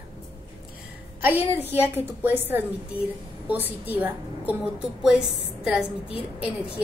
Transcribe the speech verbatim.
Hay energía que tú puedes transmitir positiva, como tú puedes transmitir energía